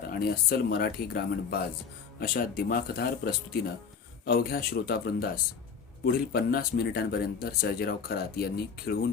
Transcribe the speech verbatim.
आणि अस्सल मराठी ग्रामीण बाज अशा दिमाखदार प्रस्तुतीनं अवघ्या श्रोतावृंदास पुढील पन्नास मिनिटांपर्यंत सर्जेराव खरात यांनी खिळवून